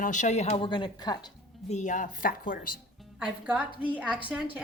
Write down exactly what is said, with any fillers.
I'll show you how we're going to cut the uh, fat quarters. I've got the accent